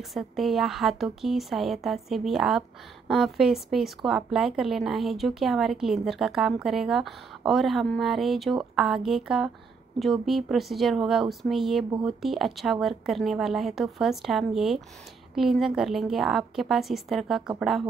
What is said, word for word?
देख सकते हैं, या हाथों की सहायता से भी आप फेस पे इसको अप्लाई कर लेना है, जो कि हमारे क्लींजर का काम करेगा और हमारे जो आगे का जो भी प्रोसीजर होगा उसमें ये बहुत ही अच्छा वर्क करने वाला है। तो फर्स्ट हम ये क्लींजर कर लेंगे। आपके पास इस तरह का कपड़ा हो